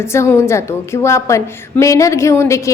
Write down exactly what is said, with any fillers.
खर्च होऊन जातो किंवा आपण मेहनत घेऊन देखील